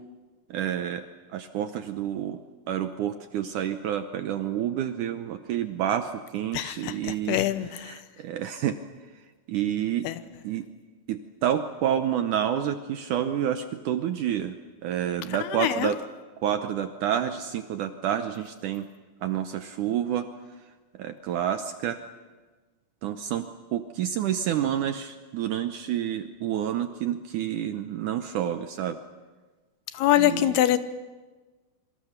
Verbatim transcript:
é, as portas do aeroporto que eu saí para pegar um Uber, veio aquele bafo quente e, é. É, e, é. e, e tal qual Manaus, aqui chove, eu acho que todo dia. É, da ah, quatro, é? da, quatro da tarde, cinco da tarde, a gente tem a nossa chuva é, clássica. Então, são pouquíssimas semanas durante o ano que, que não chove, sabe? Olha que interessante.